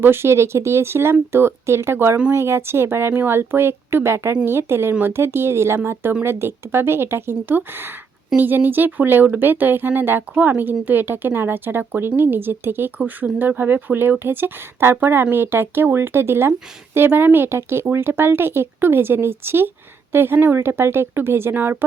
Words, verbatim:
বসিয়ে রেখে দিয়েছিলাম। তো তেলটা গরম হয়ে গেছে, এবার আমি অল্প একটু ব্যাটার নিয়ে তেলের মধ্যে দিয়ে দিলাম। আর তোমরা দেখতে পাবে এটা কিন্তু নিজে নিজেই ফুলে উঠবে। তো এখানে দেখো আমি কিন্তু এটাকে নাড়াচাড়া করিনি, নিজের থেকেই খুব সুন্দরভাবে ফুলে উঠেছে। তারপরে আমি এটাকে উল্টে দিলাম। তো এবার আমি এটাকে উল্টে পাল্টে একটু ভেজে নিচ্ছি। তো এখানে উল্টে পাল্টে একটু ভেজে নেওয়ার পর